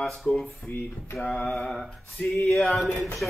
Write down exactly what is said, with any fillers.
sconfitta sia nel cielo